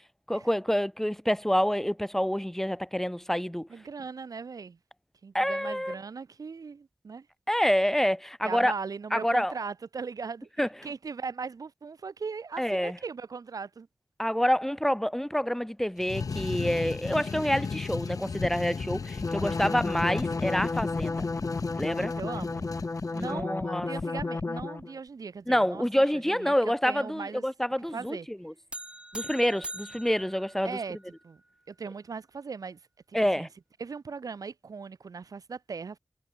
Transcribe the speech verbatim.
Co- co- co- que Esse pessoal, o pessoal hoje em dia já tá querendo sair do. É grana, né, velho? Quem tiver mais grana que, né? É, é. Que Agora, abale no meu agora, contrato, tá ligado? Quem tiver mais bufunfa que assina é. aqui o meu contrato. Agora, um, pro- um programa de T V que é, eu acho que é um reality show, né? Considerar reality show, que eu gostava mais era A Fazenda. Lembra? Eu amo. Não de antigamente, não de hoje em dia. Quer dizer, Não, os de nossa, hoje em dia não. Eu gostava tenho do, mais eu gostava o que dos fazer. últimos. Dos primeiros, dos primeiros, eu gostava dos É, primeiros. tipo, eu tenho muito mais o que fazer, mas tipo É. assim, se teve um programa icônico na face da Terra,